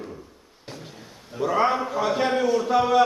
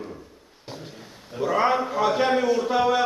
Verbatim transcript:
Kur'an hakemi orta ve